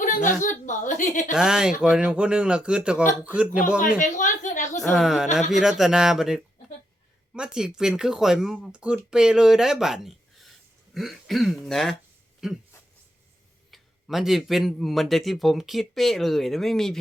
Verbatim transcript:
ผู้นึงก็คืดบอกเลยได้ก่อนผู้นึงละคืดแต่ก่อนกูคืดเนี่ยบ่มีเป็นคนคืดอะกูสนอ่านะพี่รัตนาบัดนี้มาสิเป็นคือข่อยคืดเปเลยได้บัดนี้นะมันจะเป็นเหมือนที่ผมคิดเป๊ะเลยนะไม่มี